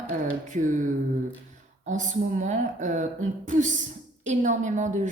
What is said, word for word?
euh, que en ce moment, euh, on pousse énormément de